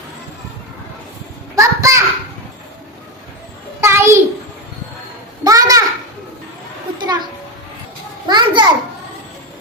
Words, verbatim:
पप्पा, ताई, दादा, कुत्रा, मांजर.